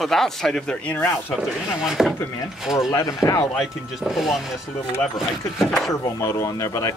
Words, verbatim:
the outside if they're in or out. So if they're in, I want to pump them in or let them out. I can just pull on this little lever. I could put a servo motor on there, but I